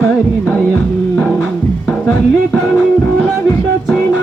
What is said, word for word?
పరిణయం తల్లిదండ్రుల విడచిన